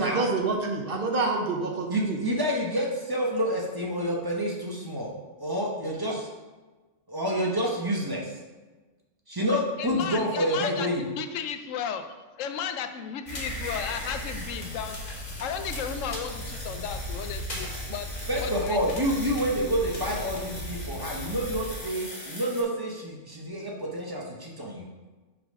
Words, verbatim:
I just dey watch you. I no know how to work. You either you get self-low esteem or your penny is too small, or you're just or you're just useless. She not put God for your head. A man that is hitting it well. A man that is hitting it well and has it big down. I don't think a woman wants to cheat on that, honestly. But first of all, you you when they go to fight all these people, and you don't know say you don't know say she she get potential to cheat on you.